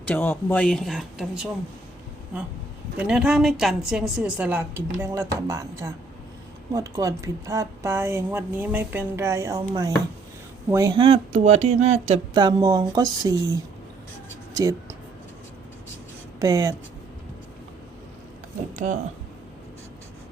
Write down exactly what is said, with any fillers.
จะออกบ่อยค่ะท่านผู้ชมเนาะเป็นแนวทางในการเสี่ยงซื้อสลากกินแบ่งรัฐบาลค่ะงวดก่อนผิดพลาดไปงวดนี้ไม่เป็นไรเอาใหม่หวยห้าตัวที่น่าจับตามองก็สี่เจ็ดแปดแล้วก็